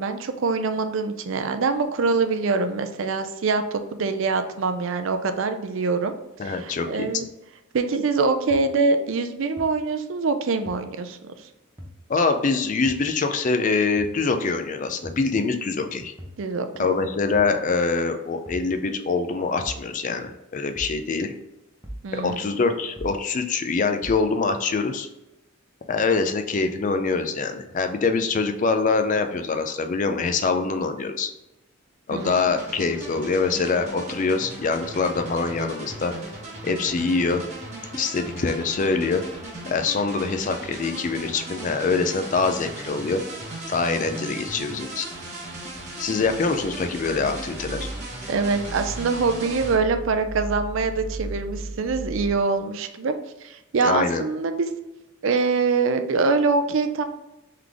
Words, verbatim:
Ben çok oynamadığım için herhalde ama kuralı biliyorum. Mesela siyah topu deliğe atmam yani o kadar biliyorum. Çok iyi. Ee, peki siz okeyde yüz bir mi oynuyorsunuz, okey mi oynuyorsunuz? Aa, biz yüz biri çok sev e, düz okey oynuyoruz aslında. Bildiğimiz düz okey. Siz okey. Ama mesela e, o elli bir oldu mu açmıyoruz yani. Öyle bir şey değil. E, Hmm. otuz dört, otuz üç yani ki oldu mu açıyoruz. Ha, öylesine keyfini oynuyoruz yani. Ha, bir de biz çocuklarla ne yapıyoruz ara sıra biliyor musun? Hesabından oynuyoruz. O Hmm. daha keyifli oluyor. Mesela oturuyoruz, yancılar da falan yanımızda. Hepsi yiyor, istediklerini söylüyor. E, sonunda da hesap geliyor iki bin üç bin. Ha, öylesine daha zevkli oluyor. Daha eğlenceli geçiyor bizim için. Siz de yapıyor musunuz peki böyle aktiviteler? Evet, aslında hobiyi böyle para kazanmaya da çevirmişsiniz, iyi olmuş gibi. Ya Aynen. aslında biz eee, öyle okey tam